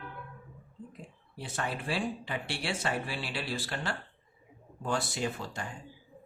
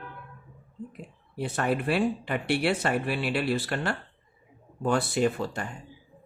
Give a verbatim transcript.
ठीक है। ये side when thirty gauge side when needle use करना बहुत सेफ होता है।